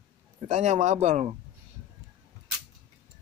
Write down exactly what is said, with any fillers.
Ditanya sama abang loh.